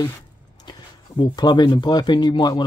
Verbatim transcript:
more plumbing and piping, you might want